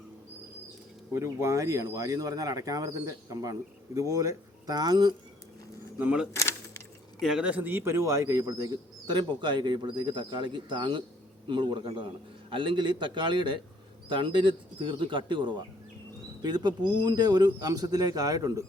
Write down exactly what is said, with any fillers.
ഒരു വാരിയാണ്. വാരി എന്ന് പറഞ്ഞാൽ അടയ്ക്കാമരത്തിൻ്റെ കമ്പാണ്. ഇതുപോലെ താങ്ങ് നമ്മൾ ഏകദേശം ഈ പരുവായി കഴിയുമ്പോഴത്തേക്ക്, ഇത്രയും പൊക്കമായി കഴിയുമ്പോഴത്തേക്ക് തക്കാളിക്ക് താങ്ങ് നമ്മൾ കൊടുക്കേണ്ടതാണ്. അല്ലെങ്കിൽ ഈ തക്കാളിയുടെ തണ്ടിന് തീർത്തും കട്ടി കുറവാണ്. അപ്പോൾ ഇതിപ്പോൾ പൂവിൻ്റെ ഒരു അംശത്തിലേക്കായിട്ടുണ്ട്.